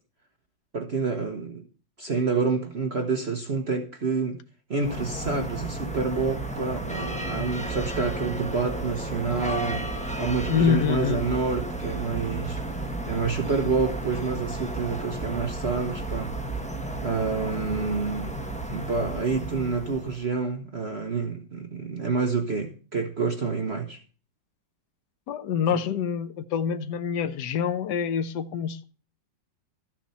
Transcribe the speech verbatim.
Partindo, saindo agora um, um bocado desse assunto, é que entre Sagres e Super Bowl, pá, há, um- sabes que há aquele debate nacional, há umas regiões mais a Uhum. norte, que é mais, é mais Super Bowl, depois mais a sul tem aqueles que é mais Sagres, pá. Ahm, pá, aí tu na tua região, ah, ni- é mais o quê? O que é que gostam aí mais? Nós, hum, pelo menos na minha região, é, eu sou como, se-